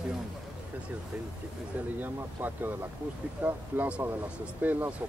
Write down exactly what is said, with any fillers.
¿Qué es el hotel? Se le llama Patio de la Acústica, Plaza de las Estelas o